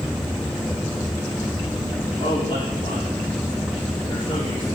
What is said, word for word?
Oh, plenty of fun. They're cookies.